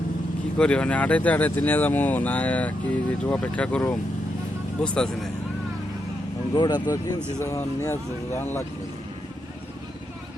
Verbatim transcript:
কি করি মানে আটাইতে আটাইতে নিয়ে যাবো না কি একটু অপেক্ষা করুম বুঝতেছি না গরুটা তো কিনছি যখন নিয়ে যান লাগবে